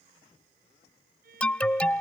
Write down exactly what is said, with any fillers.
(no speech)